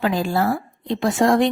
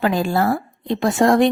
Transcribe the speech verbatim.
பண்ணிடலாம். இப்போ சர்விங்